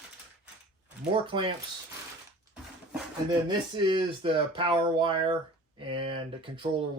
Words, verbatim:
more clamps, and then this is the power wire and the controller